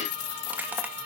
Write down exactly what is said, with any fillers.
(no speech)